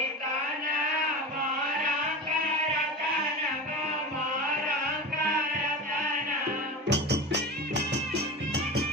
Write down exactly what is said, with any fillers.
(no speech)